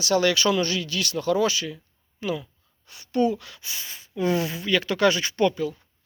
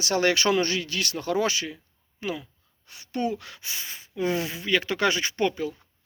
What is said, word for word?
Але якщо ножі дійсно хороші, ну, в пу, в, в, як то кажуть, в попіл.